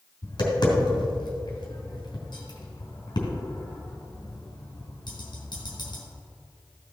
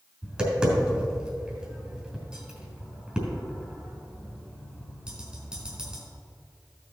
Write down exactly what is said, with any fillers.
(no speech)